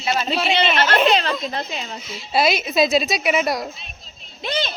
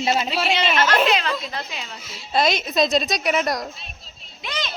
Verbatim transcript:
Sajana ചെക്കനാട്ടോ.